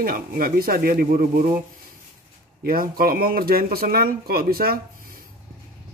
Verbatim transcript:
nggak nggak bisa dia diburu-buru ya. Kalau mau ngerjain pesanan, kalau bisa